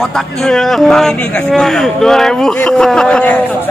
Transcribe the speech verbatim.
otaknya. Kali ini kasih dua ribu.